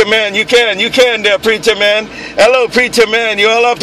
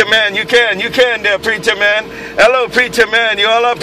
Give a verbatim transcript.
Man, you can, you can there, preacher man. Hello, preacher man. You all up